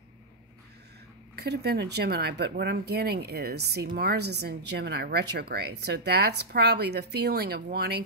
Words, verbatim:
Could have been a Gemini, but what I'm getting is, see, Mars is in Gemini retrograde. So that's probably the feeling of wanting